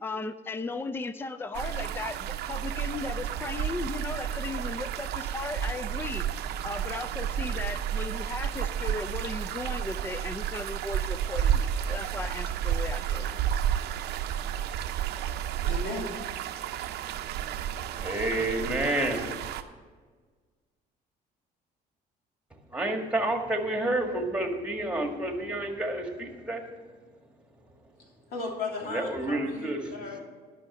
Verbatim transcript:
Um, and knowing the intent of the heart, like that publican that is praying, you know, that couldn't even lift up his heart, I agree. Uh, but I also see that when you have his spirit, what are you doing with it? And he's going to reward you accordingly. So that's why I answer the way I feel. Amen. Amen. I ain't thought that we heard from Brother Dion. Brother Dion, you got to speak to that? Hello, Brother. That was really good.